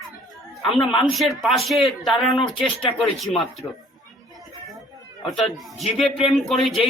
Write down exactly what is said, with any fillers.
আমরা মানুষের পাশে দাঁড়ানোর চেষ্টা করেছি মাত্র। অর্থাৎ জীবে প্রেম করে যেই